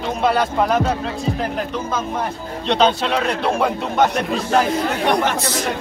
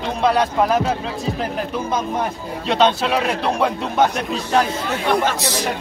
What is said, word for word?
Tumba, las palabras no existen, retumban más. Yo tan solo retumbo en tumbas de freestyle, en tumbas que me